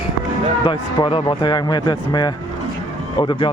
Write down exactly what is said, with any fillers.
dość sporo, bo to jak mówię, to jest moje ulubione